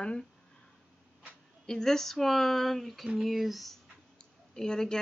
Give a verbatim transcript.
This one you can use yet again